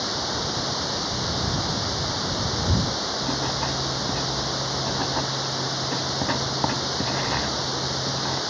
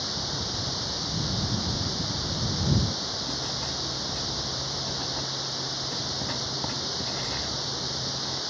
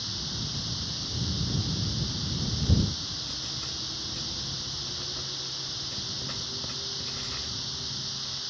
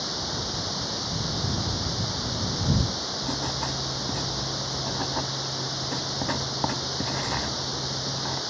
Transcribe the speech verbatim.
(no speech)